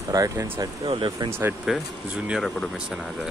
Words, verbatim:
Right hand side पे और left hand side पे जूनियर एकोडोमेशन आ जाए।